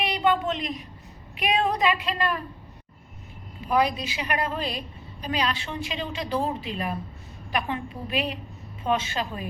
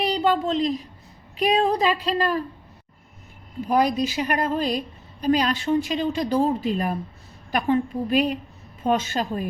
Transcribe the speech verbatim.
এই বা বলি, কেউ দেখে না। ভয় দিশেহারা হয়ে আমি আসন ছেড়ে উঠে দৌড় দিলাম। তখন পুবে ফর্সা হয়ে